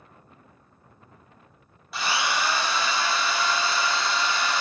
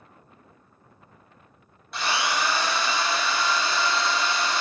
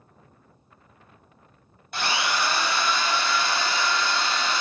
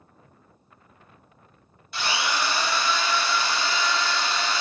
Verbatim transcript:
(no speech)